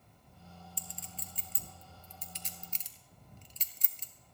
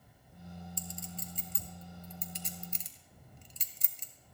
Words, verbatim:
(no speech)